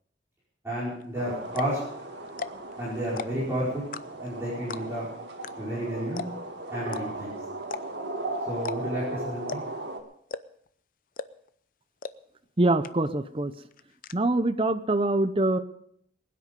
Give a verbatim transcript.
and they are fast and they are very powerful and they can do the very very you know amazing things. So would you like to say something? Yeah, of course, of course. Now we talked about uh,